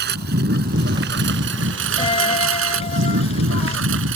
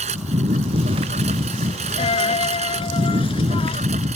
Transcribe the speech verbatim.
(no speech)